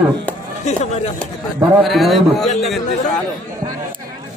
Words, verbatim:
Bharat